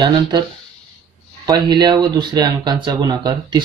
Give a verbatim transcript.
त्यानंतर पहिल्या व दुसऱ्या अंकांचा गुणाकार